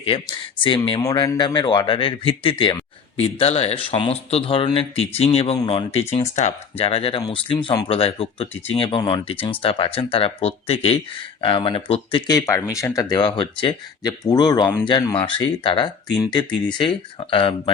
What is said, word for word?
সেই মেমোরেন্ডামের অর্ডারের ভিত্তিতে বিদ্যালয়ের সমস্ত ধরনের টিচিং এবং নন টিচিং স্টাফ, যারা যারা মুসলিম সম্প্রদায়ভুক্ত টিচিং এবং নন টিচিং স্টাফ আছেন, তারা প্রত্যেকেই মানে প্রত্যেকেই পারমিশনটা দেওয়া হচ্ছে যে পুরো রমজান মাসেই তারা তিনটে তিরিশে